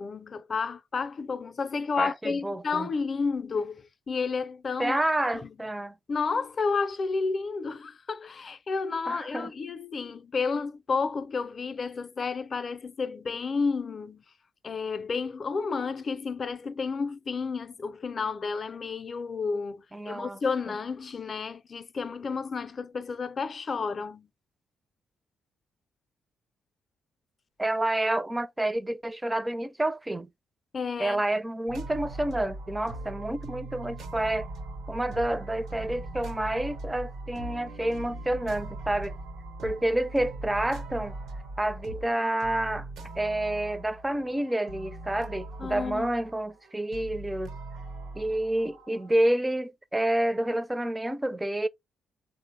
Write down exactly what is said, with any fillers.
Nunca, Par Parque Bogum. Só sei que eu Parque achei tão Bogum. lindo e ele é Você tão acha? Nossa, eu acho ele lindo. Eu não eu e assim, pelo pouco que eu vi dessa série, parece ser bem, eh, bem romântica e assim, parece que tem um fim, assi o final dela é meio Nossa. emocionante, né. Diz que é muito emocionante, que as pessoas até choram. Ela é uma série de você chorar do início ao fim. É. Ela é muito emocionante. Nossa, é muito, muito, muito tipo, é uma da das séries que eu mais, assim, achei emocionante, sabe. Porque eles retratam a vida, eh, da família ali, sabe. Da Hã. mãe com os filhos, e e deles, eh, do relacionamento de